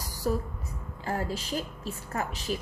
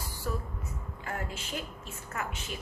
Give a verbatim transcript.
So uh, the shape is cup shape.